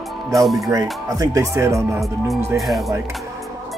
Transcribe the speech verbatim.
That would be great. I think they said on uh, the news they had like